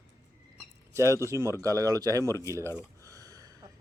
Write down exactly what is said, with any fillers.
ਚਾਹੇ ਤੁਸੀਂ ਮੁਰਗਾ ਲਗਾ ਲਓ ਚਾਹੇ ਮੁਰਗੀ ਲਗਾ ਲਓ।